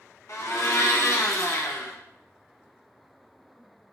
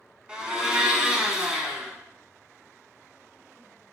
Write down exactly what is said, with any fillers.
(no speech)